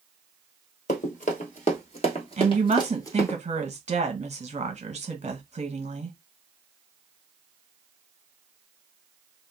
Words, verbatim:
And you mustn't think of her as dead, Missus Rogers, said Beth pleadingly.